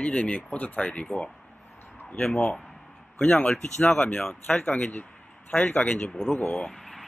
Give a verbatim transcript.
이름이 코드 타일이고, 이게 뭐 그냥 얼핏 지나가면 타일 가게인지 타일 가게인지 모르고